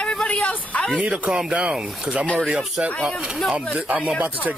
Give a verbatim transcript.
Everybody else, I you need to calm down because I'm already upset. I am, no, I'm, I'm about to take.